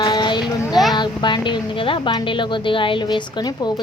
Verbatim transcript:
oil బాండీ ఉంది కదా, బాండీలో కొద్దిగా ఆయిల్ వేసుకొని పోపు